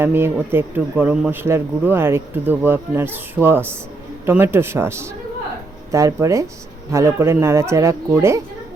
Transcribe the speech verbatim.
আমি ওতে একটু গরম মশলার গুঁড়ো আর একটু দেবো আপনার সস, টমেটো সস। তারপরে ভালো করে নাড়াচাড়া করে